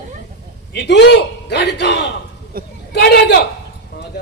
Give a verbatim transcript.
ಇದು ಗಡ್ಗ ಗಡಗ